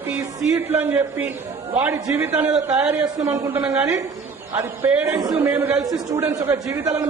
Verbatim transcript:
సీట్లు అని చెప్పి వాడి జీవితాన్ని ఏదో తయారు చేస్తున్నాం అనుకుంటున్నాం కానీ అది పేరెంట్స్ మేము కలిసి స్టూడెంట్స్ ఒక జీవితాలను